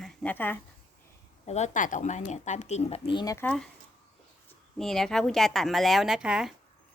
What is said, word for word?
นะคะแล้วก็ตัดออกมาเนี่ยตามกิ่งแบบนี้นะคะนี่นะคะคุณยายตัดมาแล้วนะคะ